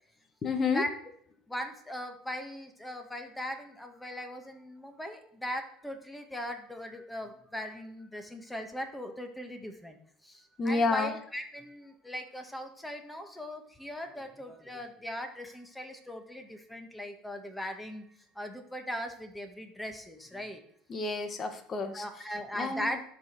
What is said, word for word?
That Mm-hmm. once uh, while uh, while that in, uh, while I was in Mumbai, that totally their uh, wearing dressing styles were to- totally different. And while Yeah. I'm in like a south side now, so here the tot- uh, their dressing style is totally different. Like uh, they're wearing uh, dupattas with every dresses, right? Yes, of course. Uh, uh, uh, that And